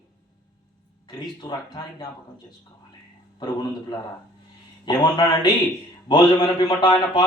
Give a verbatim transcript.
క్రీస్తు రక్తాన్ని జ్ఞాపకం చేసుకోవాలి. ప్రభువునందు పిల్లారా ఏమన్నాడండి? భోజనమైన పిమ్మట ఆయన